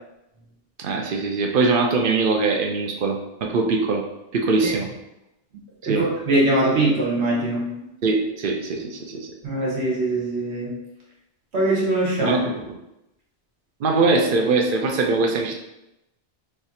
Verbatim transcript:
Eh, sì, sì, sì. E poi c'è un altro mio amico che è minuscolo, è proprio piccolo, Sì. piccolissimo. E tu Sì, vi hai chiamato piccolo, immagino. sì, sì, sì, sì, sì, sì, sì. Eh, sì, sì, sì, sì, sì. Poi che ci conosciamo. Eh, ma può essere, può essere, forse abbiamo questa amicizia